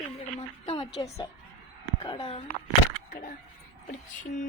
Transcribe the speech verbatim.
ఇక్కడ మొత్తం వచ్చేస్తాయి. ఇక్కడ ఇక్కడ ఇక్కడ చిన్న